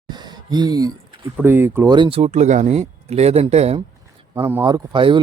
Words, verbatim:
ఈ ఇప్పుడు ఈ క్లోరిన్ సూట్లు కానీ లేదంటే మనం మార్క్ ఫైవ్